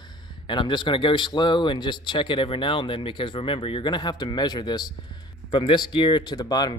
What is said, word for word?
And I'm just going to go slow and just check it every now and then, because remember, you're going to have to measure this from this gear to the bottom